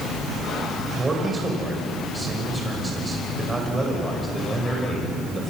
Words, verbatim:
More peaceful party, same assurances, could not do otherwise than lend their aid in the